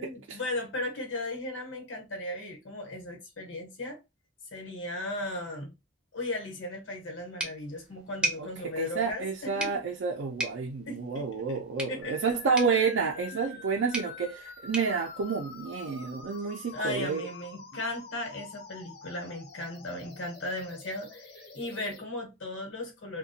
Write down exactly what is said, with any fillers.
Bueno, pero que yo dijera, me encantaría vivir como esa experiencia, sería, uy, Alicia en el País de las Maravillas, como cuando uno Ok, consume esa, drogas. esa, esa, oh, guay, wow, wow, wow. Esa está buena, esa es buena, sino que me da como miedo, es muy Ay, a mí psicológico. me encanta esa película, me encanta, me encanta demasiado. Y ver como todos los colores